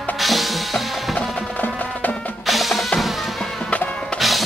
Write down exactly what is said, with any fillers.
(no speech)